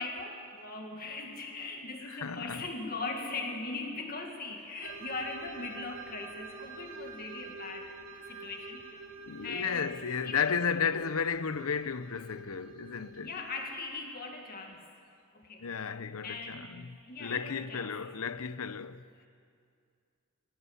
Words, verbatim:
I thought, wow, this is the person God sent me because see, you are in the middle of crisis. COVID was really a bad situation, and Yes, yes, that is a that is a very good way to impress a girl, isn't it? yeah, actually, he got a chance. Okay, Yeah, he got a and chance. yeah, he got a Lucky chance. fellow, lucky fellow.